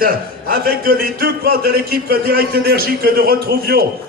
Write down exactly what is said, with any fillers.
avec les deux coins de l'équipe Direct Énergie que nous retrouvions